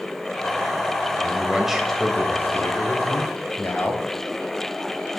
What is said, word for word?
And once you put it here, now